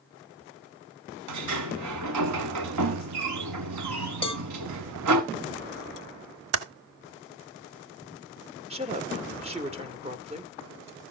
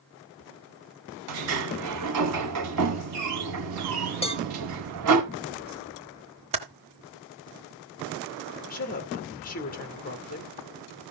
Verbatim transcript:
Shut up, she returned promptly.